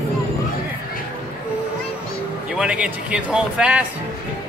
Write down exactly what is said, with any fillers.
You want to get your kids home fast?